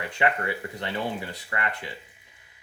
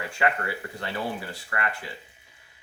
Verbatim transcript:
I checker it because I know I'm going to scratch it.